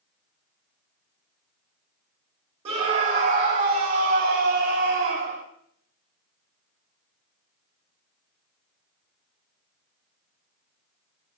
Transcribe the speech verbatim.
(no speech)